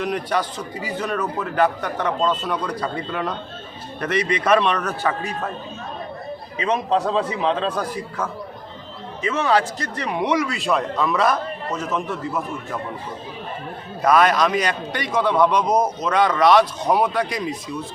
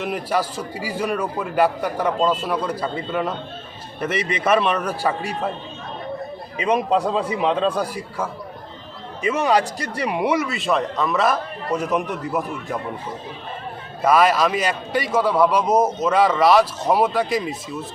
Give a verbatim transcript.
জন্য চারশো তিরিশ জনের ওপরে ডাক্তার তারা পড়াশোনা করে চাকরি তোলে না, যাতে এই বেকার মানুষরা চাকরি পায়, এবং পাশাপাশি মাদ্রাসা শিক্ষা, এবং আজকের যে মূল বিষয় আমরা প্রজাতন্ত্র দিবস উদযাপন করব। তাই আমি একটাই কথা ভাবাবো, ওরা রাজ ক্ষমতাকে মিসইউজ